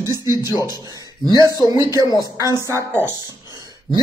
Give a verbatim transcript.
This idiot. Nyesom Wike must answer us.